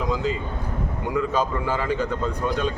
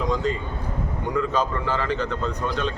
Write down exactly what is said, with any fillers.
మంది మున్నూరు కాపులు ఉన్నారని గత పది సంవత్సరాల